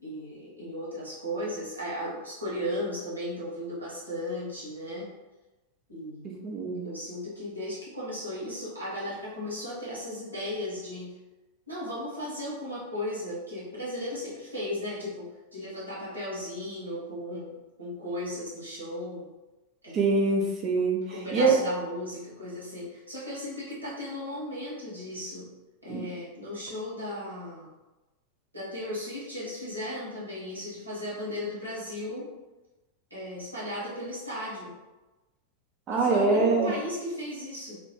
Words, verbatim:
e em outras coisas. A a os coreanos também estão vindo bastante, né. E Isso eu mesmo. sinto que desde que começou isso, a galera começou a ter essas ideias de: "Não, vamos fazer alguma coisa", que brasileiro sempre fez, né, tipo, de levantar papelzinho com com coisas no show, Sim, sim. com um E pedaço é da música, coisa assim. Só que eu sinto que tá tendo um aumento disso. Eh, no show da da Taylor Swift, eles fizeram também isso, de fazer a bandeira do Brasil, eh, espalhada pelo estádio. E Ah, foi o único é? país que fez isso.